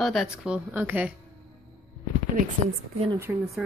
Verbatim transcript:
Oh, that's cool. Okay. That makes sense. I'm gonna turn this around.